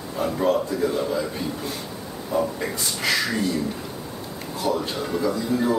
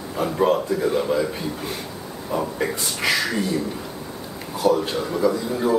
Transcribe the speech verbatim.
and brought together by people of extreme culture. Because even though